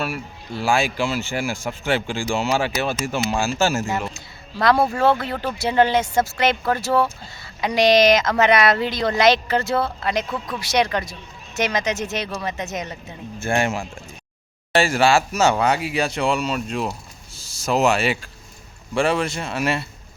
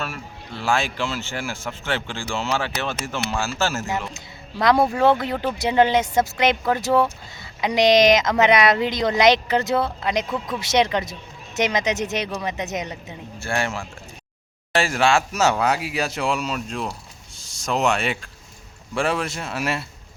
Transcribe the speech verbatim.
Like comment share ને subscribe કરી દો. અમારા કહેવાથી તો માનતા નથી લોકો. મામુ વ્લોગ યુટ્યુબ ચેનલને સબસ્ક્રાઇબ કરજો અને અમારા વિડીયો લાઈક કરજો અને ખૂબ ખૂબ શેર કરજો. જય માતાજી, જય ગો માતા, જય લખધણી, જય માતાજી. ગાઈઝ રાતના વાગી ગયા છે ઓલમોસ્ટ જો સવા એક બરાબર છે અને